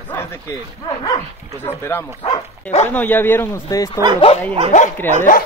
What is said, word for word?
es de que pues esperamos. Eh, bueno, ya vieron ustedes todo lo que hay en este criadero.